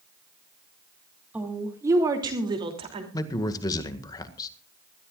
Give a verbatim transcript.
Oh, you are too little to un- Might be worth visiting, perhaps.